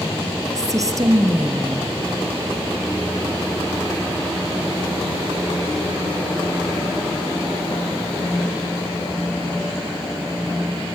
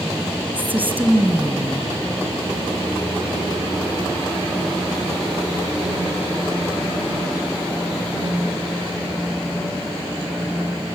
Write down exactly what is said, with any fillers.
System name.